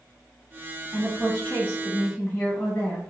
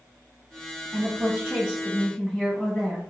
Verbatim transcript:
and the close chase could meet him here or there.